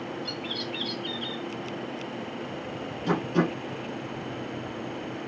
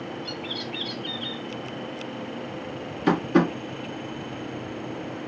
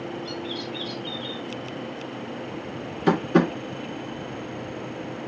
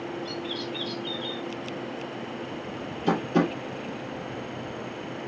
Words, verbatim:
(no speech)